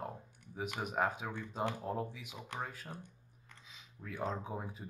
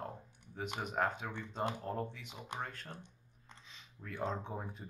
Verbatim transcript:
Now, this is after we've done all of these operations. We are going to